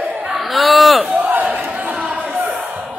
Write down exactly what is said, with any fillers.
No!